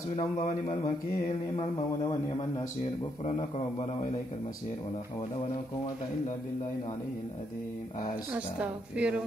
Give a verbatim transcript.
حسبنا الله ونعم الوكيل نعم المولى ونعم النصير غفرانك ربنا وإليك المصير ولا حول ولا قوة إلا بالله العلي العظيم. أستغفر